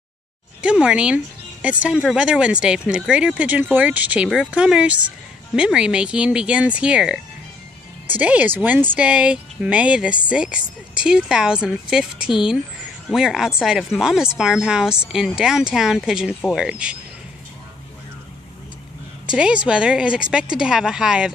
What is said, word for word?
Good morning. It's time for Weather Wednesday from the Greater Pigeon Forge Chamber of Commerce. Memory making begins here. Today is Wednesday, May the sixth, two thousand fifteen. We are outside of Mama's Farmhouse in downtown Pigeon Forge. Today's weather is expected to have a high of